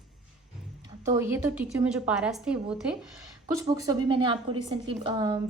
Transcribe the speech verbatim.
तो ये तो टी क्यू में जो पारास थे वो थे। कुछ बुक्स अभी मैंने आपको रिसेंटली